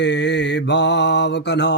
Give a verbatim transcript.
भाव कन्हा